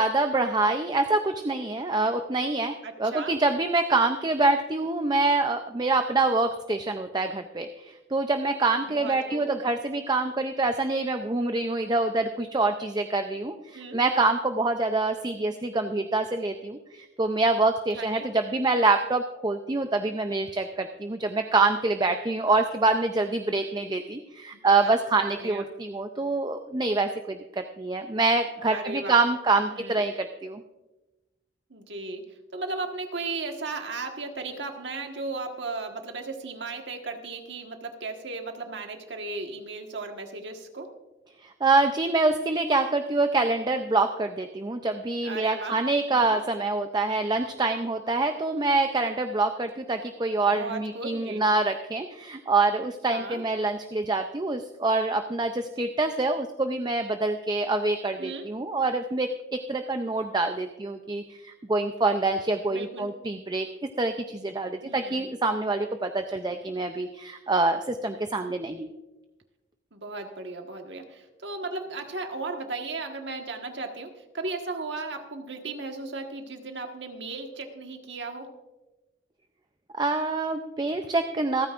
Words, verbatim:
ज़्यादा बढ़ाई ऐसा कुछ नहीं है अ, उतना ही है अ, अच्छा। क्योंकि जब भी मैं काम के लिए बैठती हूँ मैं अ, मेरा अपना वर्क स्टेशन होता है घर पे। तो जब मैं काम के लिए हाँ, बैठी हूँ तो तो घर से भी काम कर रही हूँ तो ऐसा नहीं है मैं घूम रही हूँ इधर-उधर कुछ और चीज़ें कर रही हूँ। हुँ। मैं काम को बहुत ज़्यादा सीरियसली गंभीरता से लेती हूँ। तो मेरा वर्क हाँ स्टेशन है जी। तो जब भी मैं लैपटॉप खोलती हूँ तभी मैं मेल चेक करती हूँ जब मैं काम के लिए बैठी हूँ और उसके बाद मैं जल्दी ब्रेक नहीं लेती। अ, बस खाने के लिए बढ़िया। उठती हूँ तो नहीं वैसे कोई दिक्कत नहीं है। मैं घर पे अरे भी वाह! काम, काम की तरह ही हुँ। करती हूँ। जी, तो मतलब आपने कोई ऐसा ऐप या तरीका अपनाया जो आप अ, मतलब ऐसे सीमाएँ तय करती हैं कि मतलब कैसे मतलब मैनेज करें ईमेल्स और मैसेजेस को? अ, जी, मैं उसके लिए क्या करती हूँ कैलेंडर ब्लॉक कर देती हूँ। जब भी मेरा अरे वाह! खाने का हुँ। समय होता है, लंच टाइम होता है तो मैं कैलेंडर ब्लॉक करती हूँ ताकि कोई और बहुत खूब, मीटिंग जी। ना रखें और उस टाइम पे हाँ। मैं लंच के लिए जाती हूँ उस और अपना जो स्टेटस है उसको भी मैं बदल के अवे कर देती हुँ। हूँ और उसमें एक एक तरह का नोट डाल देती हूँ कि गोइंग फॉर लंच या गोइंग बिल्कुल। फॉर टी ब्रेक इस तरह की चीज़ें डाल देती हूँ ताकि हुँ। सामने वाले को पता चल जाए कि मैं अभी अ, सिस्टम के सामने नहीं हूँ। बहुत बढ़िया, बहुत बढ़िया। तो मतलब अच्छा और बताइए अगर मैं जानना चाहती हूँ, कभी ऐसा हुआ आपको गिल्टी महसूस हुआ कि जिस दिन आपने मेल चेक नहीं किया हो? अ, मेल चेक करना